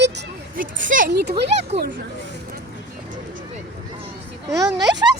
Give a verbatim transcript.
Це не твоя кожа. Ну, ну і що